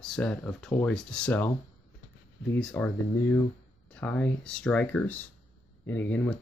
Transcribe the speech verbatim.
set of toys to sell. These are the new Tie Strikers, and again with